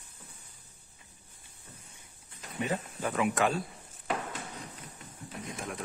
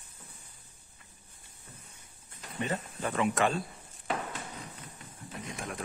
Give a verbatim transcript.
Mira, la troncal. Aquí está la troncal.